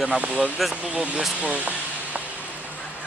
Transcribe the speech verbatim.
Вона була, десь було близько